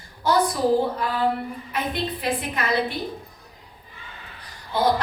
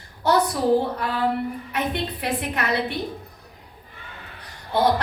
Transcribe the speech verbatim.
Also, um, I think physicality. Oo,